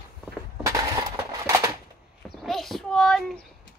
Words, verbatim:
This one